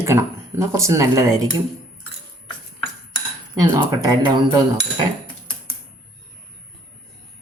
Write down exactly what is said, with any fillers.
എടുക്കണം, എന്നാൽ കുറച്ച് നല്ലതായിരിക്കും. ഞാൻ നോക്കട്ടെ, എല്ലാം ഉണ്ടോ എന്ന് നോക്കട്ടെ.